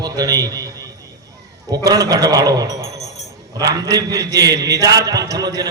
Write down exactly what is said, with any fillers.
ધણી પોકરણ કાઢવાળો રામદેવ પીર જે નિદાર પંથનો જેને